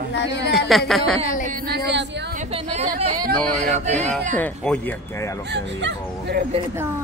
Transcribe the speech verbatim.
La vida le dio una lección. No, ella, oye, que ella lo que dijo.